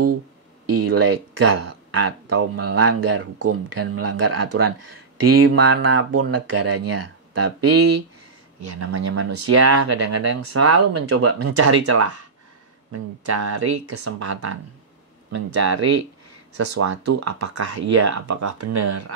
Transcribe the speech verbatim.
ilegal atau melanggar hukum dan melanggar aturan dimanapun negaranya. Tapi ya namanya manusia kadang-kadang selalu mencoba mencari celah, mencari kesempatan, mencari sesuatu apakah iya, apakah benar,